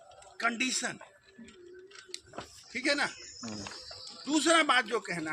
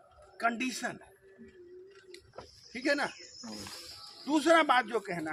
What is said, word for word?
Condition, ठीक है ना। दूसरा बात जो कहना